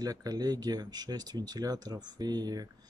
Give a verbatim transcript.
для коллеги шесть вентиляторов и